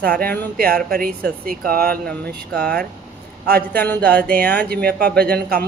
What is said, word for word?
ਸਾਰਿਆਂ ਨੂੰ ਪਿਆਰ ਭਰੀ ਸਤਿ ਸ੍ਰੀ ਅਕਾਲ, ਨਮਸਕਾਰ। ਅੱਜ ਤੁਹਾਨੂੰ ਦੱਸਦੇ ਹਾਂ, ਜਿਵੇਂ ਆਪਾਂ ਵਜਨ ਕੰਮ